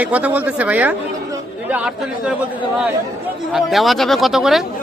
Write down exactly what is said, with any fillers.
কত বলতেছে ভাইয়া? আটচল্লিশ করে বলতেছে ভাই। আর দেওয়া যাবে কত করে?